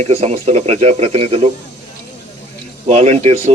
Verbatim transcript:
సంస్థల ప్రజాప్రతినిధులు, వాలంటీర్స్,